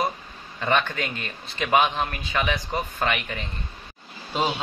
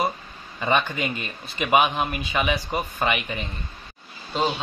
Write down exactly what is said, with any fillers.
रख देंगे। उसके बाद हम इंशाल्लाह इसको फ्राई करेंगे। तो